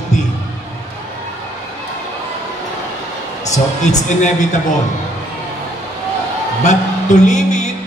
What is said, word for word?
So it's inevitable. But to limit